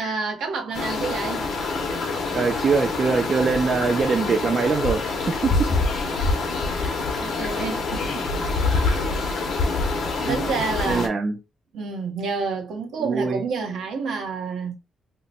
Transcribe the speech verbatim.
À, cá mập lần nào chưa vậy? Ờ, chưa, chưa, chưa lên uh, gia đình Việt là mấy lắm rồi. Tính ra là, là... Ừ, nhờ cũng cũng là cũng nhờ Hải mà